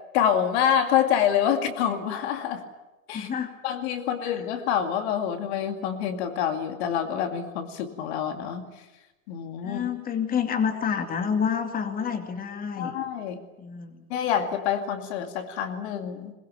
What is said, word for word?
เก่ามาก เข้าใจเลยว่า เก่า มาก บางทีคนอื่นก็ขำว่าแบบ โอ้โฮ ทำไมฟังเพลงเก่า ๆ อยู่ แต่เราก็แบบมีความสุขของเราอะเนาะ อืเออ ม เป็นเพลงอมตะนะ เราว่าฟังเมื่อไรก็ได้ ใช่ อืม เนี่ยอยากจะไปคอนเสิร์ตสักครั้งหนึ่ง